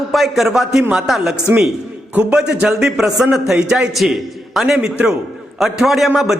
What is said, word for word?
ઉપાય કરવાથી માતા લક્ષ્મી ખૂબ જ જલ્દી પ્રસન્ન થઈ જાય છે અને મિત્રો અઠવાડિયામાં